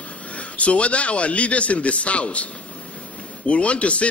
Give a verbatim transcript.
So whether our leaders in the South will want to say